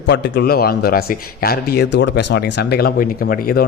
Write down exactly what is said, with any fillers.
பாட்டுக்குள்ளே வாழ்ந்த ராசி. யார்கிட்டையும் எதிர்த்து கூட பேச மாட்டீங்க, சண்டைக்கெல்லாம் போய் நிற்க மாட்டீங்க. ஏதோ